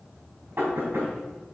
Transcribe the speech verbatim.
(no speech)